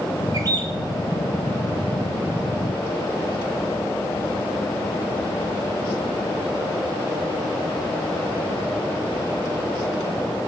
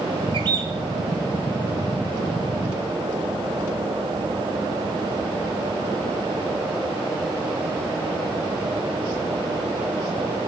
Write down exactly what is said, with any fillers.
(no speech)